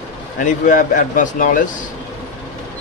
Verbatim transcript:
And if you have advanced knowledge,